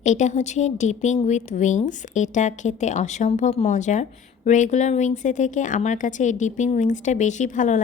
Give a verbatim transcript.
এটা হচ্ছে dipping with wings. এটা খেতে অসম্ভব মজার। রেগুলার উইংসের থেকে আমার কাছে এই ডিপিং উইংসটা বেশি ভালো লাগে।